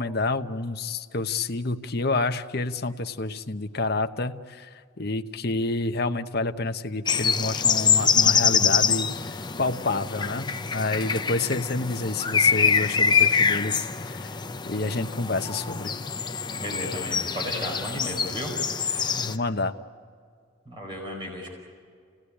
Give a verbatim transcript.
recomendar alguns que eu sigo, que eu acho que eles são pessoas assim, de caráter e que realmente vale a pena seguir, porque eles mostram uma, uma realidade palpável, né? Aí depois você, você me diz aí se você gostou do perfil deles e a gente conversa sobre. Beleza, amigo. Pode deixar, pode mesmo, viu? Vou mandar. Valeu, meu amigo.